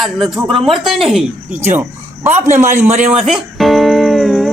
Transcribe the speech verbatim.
છોકરો મળતો નહીં ટીચરો બાપને મારી મર્યામાંથી